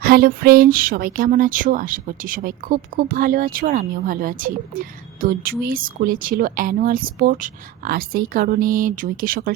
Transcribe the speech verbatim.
Hello friends, সবাই কেমন আছো? আশা করছি সবাই খুব খুব ভালো আছো আর আমিও ভালো আছি। তো জুই স্কুলে ছিল অ্যানুয়াল স্পোর্টস, আর সেই কারণে জুইকে সকাল